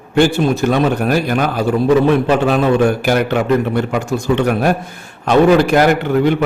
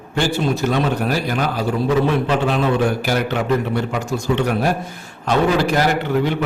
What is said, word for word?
பேச்சு மூச்சு இல்லாமல் இருக்காங்க. ஏன்னா அது ரொம்ப ரொம்ப இம்பார்ட்டண்டான ஒரு கேரக்டர் அப்படின்ற மாதிரி படத்தில் சொல்லியிருக்காங்க. அவரோட கேரக்டர் ரிவீல்